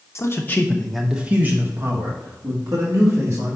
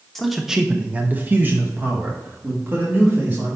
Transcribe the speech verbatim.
Such a cheapening and diffusion of power would put a new face on